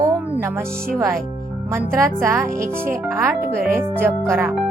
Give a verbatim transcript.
ओम नमः शिवाय मंत्राचा एकशे आठ वेळेस जप करा.